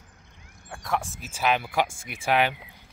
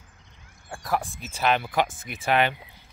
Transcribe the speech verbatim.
Akatsuki time, Akatsuki time.